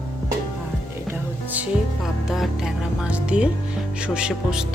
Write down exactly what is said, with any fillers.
আর এটা হচ্ছে পাবদা ট্যাংরা মাছ দিয়ে সর্ষে পোস্ত।